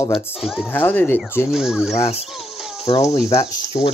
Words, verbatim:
all that stupid. How did it genuinely last for only that short